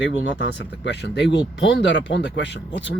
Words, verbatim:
they will not answer the question. They will ponder upon the question. What's on